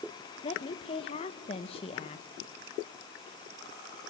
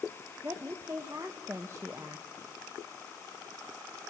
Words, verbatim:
"Let me pay half, then," she asked.